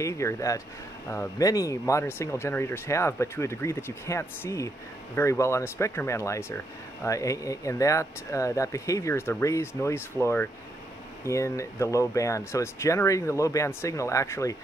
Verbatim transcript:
behavior that uh, many modern signal generators have, but to a degree that you can't see very well on a spectrum analyzer. Uh, and, and that, uh, that behavior is the raised noise floor in the low band. So it's generating the low band signal actually